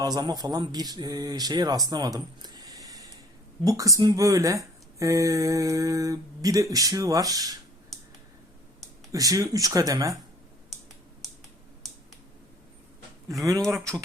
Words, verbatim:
azalma falan bir e, şeye rastlamadım. Bu kısmı böyle. E, bir de ışığı var. Işığı üç kademe. Lümen olarak çok